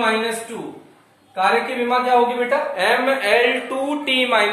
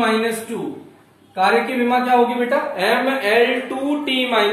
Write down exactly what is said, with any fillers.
minus two कार्य की विमा क्या होगी बेटा, M L two T minus